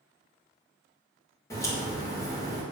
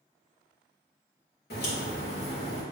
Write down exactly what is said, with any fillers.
(no speech)